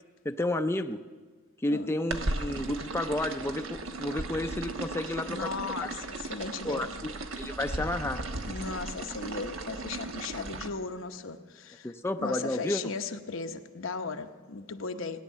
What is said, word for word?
Eu tenho um amigo que ele tem um, um grupo de pagode. Vou ver, com, vou ver com ele se ele consegue ir lá trocar. Nossa, excelente. Pô, ele vai se amarrar. Nossa, essa aí vai fechar com chave de ouro nosso, nossa festinha surpresa. Da hora. Muito boa ideia.